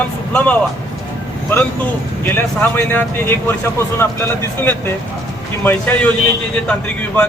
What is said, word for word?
सुफलाम व्हावा, परंतु गेल्या सहा महिन्यात ते एक वर्षापासून आपल्याला दिसून येते की म्हैसाळ योजनेचे जे तांत्रिक विभाग